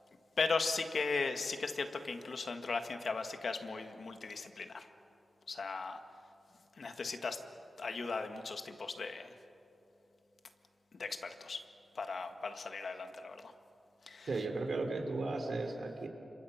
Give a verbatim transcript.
Pero sí que, sí que es cierto que incluso dentro de la ciencia básica es muy multidisciplinar. O sea, necesitas ayuda de muchos tipos de, de expertos para, para salir adelante, la verdad. Sí, yo creo que lo que tú haces aquí